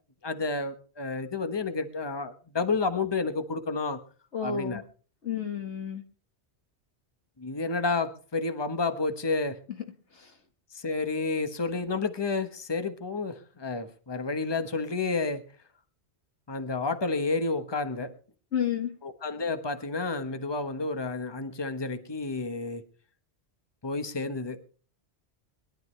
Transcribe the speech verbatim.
அந்த அ இது வந்து எனக்கு ட டபுள் அமௌண்ட் எனக்கு குடுக்கணும் ஓ! அப்டின்னாரு. ம். இது என்னடா பெரிய வம்பா போச்சு. சரி சொல்லி நம்மளுக்கு சரி போங்க. அ வேற வழி இல்லன்னு சொல்லி அந்த ஆட்டோல ஏறி உட்கார்ந்தேன். ம். உட்காந்து பார்த்தீங்கன்னா, மெதுவா வந்து ஒரு அஞ்சு, 5:30க்கு போய் சேர்ந்தது.